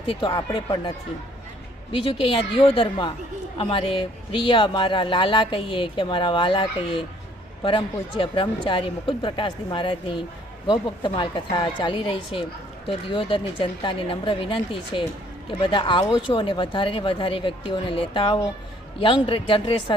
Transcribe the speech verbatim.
તો આપણે પણ નથી। બીજું કે અહીંયા દિયોદરમાં અમારે પ્રિય અમારા લાલા કહીએ કે અમારા વાલા કહીએ પરમ પૂજ્ય બ્રહ્મચારી મુકુંદ પ્રકાશજી મહારાજની ગૌભક્તમાલ કથા ચાલી રહી છે। તો દિયોદરની જનતાની નમ્ર વિનંતી છે કે બધા આવો છો અને વધારે ને વધારે વ્યક્તિઓને લેતા આવો। Young generation